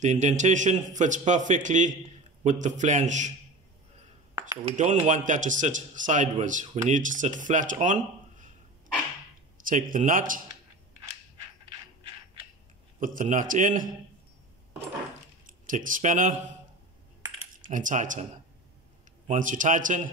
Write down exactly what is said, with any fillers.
The indentation fits perfectly with the flange. So we don't want that to sit sideways. We need it to sit flat on. Take the nut, put the nut in, take the spanner and tighten. Once you tighten,